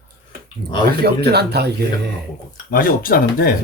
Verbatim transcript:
아, 맛이 없진 않다 이게. 맛이 없진 않은데